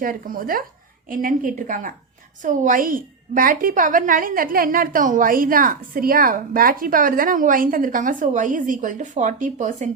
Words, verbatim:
இருக்கும்போது என்னன்னு கேட்டிருக்காங்க. ஸோ ஒய் பேட்ரி பவர்னால இந்த இடத்துல என்ன அர்த்தம், ஒய் தான் சரியா, பேட்ரி பவர் தானே அவங்க ஒய்ன்னு தந்திருக்காங்க. So Y is equal to forty percent